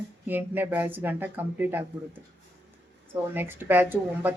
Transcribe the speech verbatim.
ಎಂಟನೇ ಬ್ಯಾಚ್ ಗಂಟ ಕಂಪ್ಲೀಟ್ ಆಗಿಬಿಡುತ್ತೆ. ಸೊ ನೆಕ್ಸ್ಟ್ ಬ್ಯಾಚು ಒಂಬತ್ತು